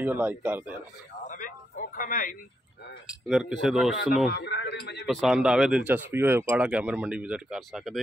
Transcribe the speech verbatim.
Like ਕਰ ਦੇਣਾ। अगर किसी दोस्त को पसंद आए, दिलचस्पी हो, काला कैमर मंडी विजिट कर सकते।